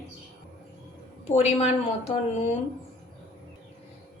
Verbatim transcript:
পরিমাণ মতো নুন,